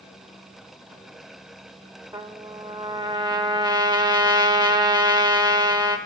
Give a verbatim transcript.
(no speech)